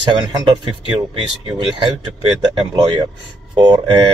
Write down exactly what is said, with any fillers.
seven hundred fifty rupees you will have to pay the employer for a